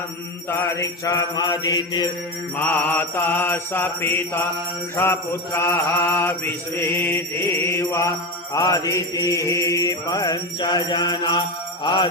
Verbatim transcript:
अंतरिक्षमदितिर्माता स पिता स पुत्रः विश्वे देवा अदितिः पंचजना